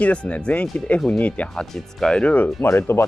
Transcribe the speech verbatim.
きですね。全域で エフにてんはち 使える、まあ、レッドバッ